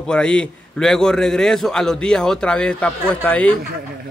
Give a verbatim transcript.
por allí. Luego regreso, a los días otra vez está puesta ahí.